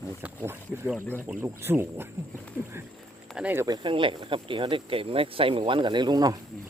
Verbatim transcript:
นี่ครับโอ้ยยอดเลยขนลุกสู้อันนี้ก็เป็นครั้งแรกนะครับที่เขาได้เก็บแม็กไซเหมือนวันกันเลยลุงเนาะ